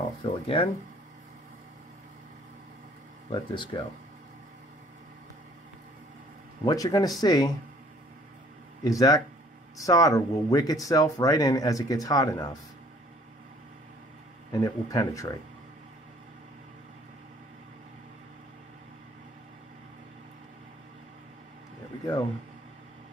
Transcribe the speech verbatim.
I'll fill again. Let this go. What you're going to see is that solder will wick itself right in as it gets hot enough, and it will penetrate. There we go.